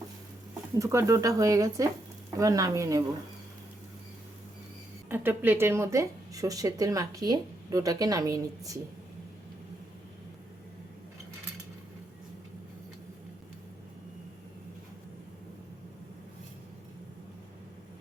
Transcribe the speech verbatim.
ধোকার ডোটা হয়ে গেছে, এবার নামিয়ে নেব। একটা প্লেটের মধ্যে সর্ষের তেল মাখিয়ে ডোটাকে নামিয়ে নিচ্ছি।